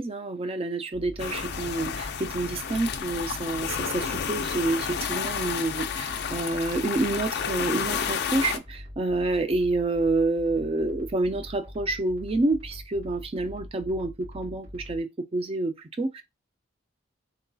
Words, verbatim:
Hein, voilà, la nature d'étant chacun, heu, étant distincte, heu, ça ça ça suppose, heu, effectivement une, heu, une une autre, heu, une autre approche, heu et heu, enfin une autre approche, heu, oui et non puisque, ben, finalement le tableau un peu Kanban que je t'avais proposé, heu, plus tôt